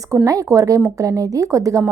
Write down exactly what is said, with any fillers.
తీసుకున్న ఈ కూరగాయ ముక్కలు అనేది కొద్దిగా